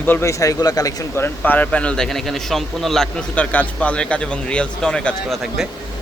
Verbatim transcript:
বলবো এই শাড়িগুলো কালেকশন করেন। পাড়ের প্যানেল দেখেন, এখানে সম্পূর্ণ লাকনো সুতার কাজ, পালের কাজ এবং রিয়েল স্টোনের কাজ করা থাকবে।